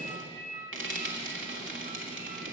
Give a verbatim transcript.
(no speech)